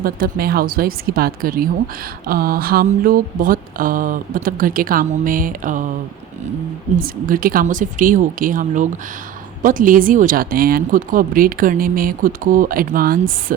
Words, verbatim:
मतलब मैं हाउसवाइफ्स की बात कर रही हूँ। हम लोग बहुत आ, मतलब घर के कामों में आ, घर के कामों से फ्री होके हम लोग बहुत लेज़ी हो जाते हैं एंड ख़ुद को अपग्रेड करने में, ख़ुद को एडवांस